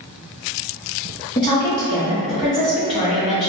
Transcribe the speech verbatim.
In talking together, the Princess Victoria mentioned